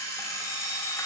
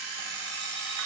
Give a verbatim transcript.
(no speech)